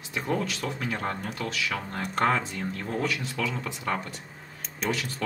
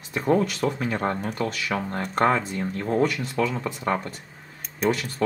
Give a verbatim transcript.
Стекло у часов минеральное, утолщенное, К один. Его очень сложно поцарапать. И очень сложно